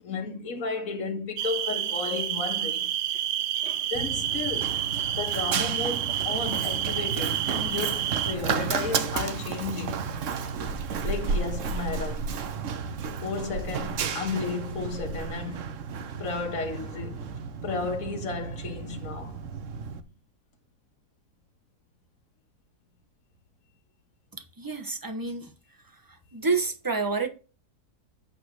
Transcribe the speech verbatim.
And if I didn't pick up her call in one week, then still the drama mode on activated and your priorities are changing. Like, yes, Myra, four second I'm late, four second I'm prioritizing. Priorities are changed now. Yes, I mean, this priori-